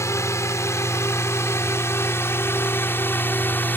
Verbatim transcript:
(no speech)